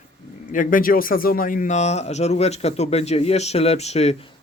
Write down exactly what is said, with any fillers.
Jak będzie osadzona inna żaróweczka, to będzie jeszcze lepszy